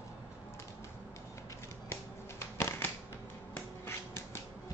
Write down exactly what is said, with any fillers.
(no speech)